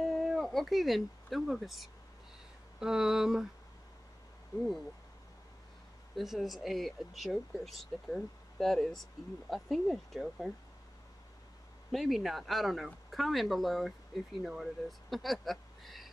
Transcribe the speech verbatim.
Uh, okay then, don't focus. Um, ooh. This is a Joker sticker. That is evil. I think it's Joker. Maybe not. I don't know. Comment below if, if you know what it is.